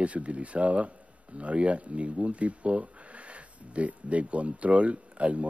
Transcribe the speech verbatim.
se utilizaba, no había ningún tipo de, de control al movimiento.